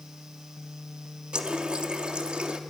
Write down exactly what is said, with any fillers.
(no speech)